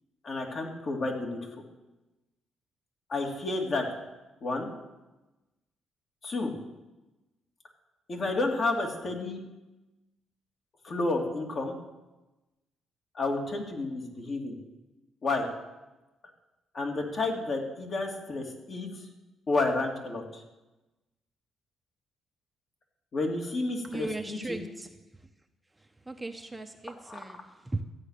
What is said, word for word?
and I can't provide the needful. I fear that, one. Two, if I don't have a steady flow of income, I will tend to be misbehaving. Why? I'm the type that either stress eats or I rant a lot. When you see me stress eating, okay, stress eats. Uh...